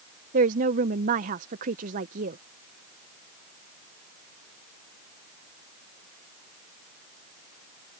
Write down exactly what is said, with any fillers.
There is no room in my house for creatures like you.